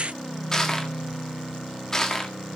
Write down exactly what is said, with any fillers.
(no speech)